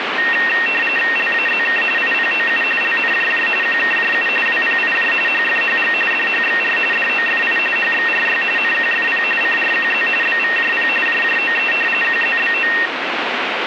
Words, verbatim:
(no speech)